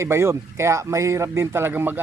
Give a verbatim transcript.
Iba yun. Kaya mahirap din talagang mag